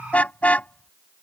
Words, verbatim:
(no speech)